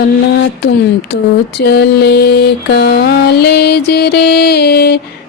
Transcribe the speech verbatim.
ना तुम तो चले कॉलेज रे,